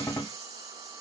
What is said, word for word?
(no speech)